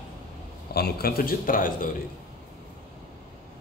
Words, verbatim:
Ó, no canto de trás da orelha.